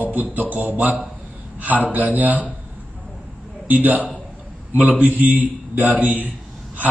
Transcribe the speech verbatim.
maupun toko obat harganya tidak melebihi dari